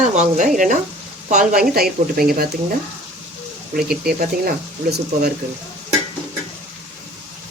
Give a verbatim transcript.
வாங்குங்க, இல்லைன்னா பால் வாங்கி தயிர் போட்டுப்பீங்க. பார்த்தீங்களா, இவ்வளோ கிட்டே பார்த்தீங்களா, இவ்வளோ சூப்பராக இருக்குங்க.